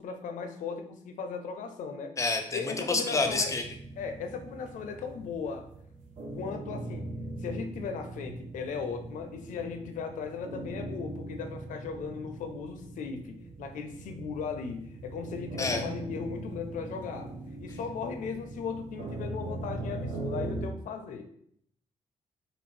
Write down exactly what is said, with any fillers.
para ficar mais forte e conseguir fazer a trocação, né? É, tem muita possibilidade disso que... É, essa combinação ela é tão boa quanto, assim, se a gente estiver na frente, ela é ótima, e se a gente estiver atrás, ela também é boa, porque dá para ficar jogando no famoso safe, naquele seguro ali. É como se a gente tivesse é. uma margem de erro muito grande para jogar. E só morre mesmo se o outro time tiver uma vantagem absurda, aí não tem o que fazer.